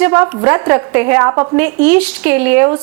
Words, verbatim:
जब आप व्रत रखते हैं, आप अपने इष्ट के लिए उस